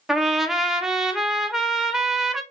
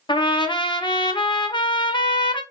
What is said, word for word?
(no speech)